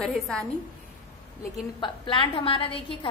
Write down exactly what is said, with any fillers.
परेशानी। लेकिन प्लांट हमारा देखिए